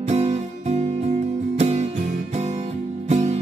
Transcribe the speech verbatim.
(no speech)